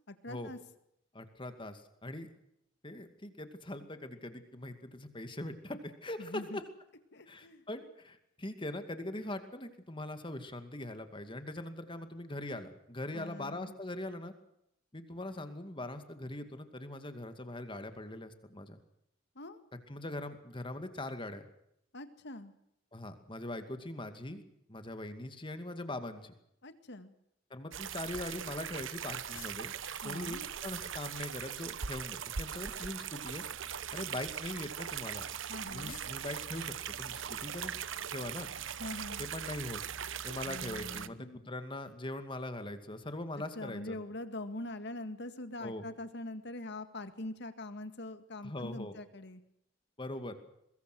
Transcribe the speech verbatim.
अठरा हो. तास? अठरा तास आणि ते ठीक आहे, ते चालतं कधी-कधी माहिती आहे त्याचे पैसे भेटतात ते. पण ठीक आहे ना, कधी-कधी असं वाटतं ना, की तुम्हाला असं विश्रांती घ्यायला पाहिजे आणि त्याच्यानंतर काय मग तुम्ही घरी आला. घरी आला बारा हां. वाजता घरी आला ना, मी तुम्हाला सांगू मी बारा वाजता घरी येतो ना, तरी माझ्या घराच्या बाहेर गाड्या पडलेल्या असतात माझ्या. हां? कारण की माझ्या घरा घरामध्ये चार गाड्या आहेत. अच्छा. हां, माझ्या बायकोची, माझी, माझ्या वहिनीची आणि माझ्या बाबांची. अच्छा. तर मग ती चारही गाडी मला ठेवायची पार्किंगमध्ये. कोणी एक हां. पण असं काम नाही करत, जो ठेवून देतो. त्यांच्याकडे तीन स्कूटी आहे. "अरे बाईक नाही येत ना तुम्हाला? हां, मी हां. मी बाईक ठेवू शकतो, पण स्कूटी तरी ठेवा ना." हां, हां. ते पण नाही होत. ते मला ठेवायची. मग ते कुत्र्यांना जेवण मला घालायचं. सर्व मलाच अच्छा, म्हणजे करायचं. एवढं दमून आल्यानंतर सुद्धा अठरा हो. तासानंतर ह्या पार्किंगच्या कामांचं काम हो, पण हो. तुमच्याकडे. बरोबर.